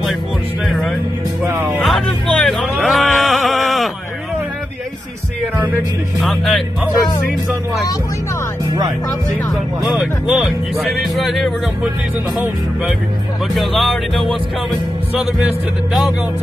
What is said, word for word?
Play Florida State, right? Well, I'm just playing. I'm uh, playing. We don't have the A C C in our mixing sheet, um, hey, oh, so it seems unlikely. Probably not. Right. Probably seems not. Unlikely. Look, look. You right. see these right here? We're gonna put these in the holster, baby, because I already know what's coming. Southern Miss to the doggone.